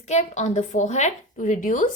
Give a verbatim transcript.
kept on the forehead to reduce